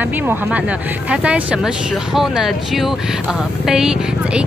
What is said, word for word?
Nabi Muhammad 呢，他在什么时候呢就呃被这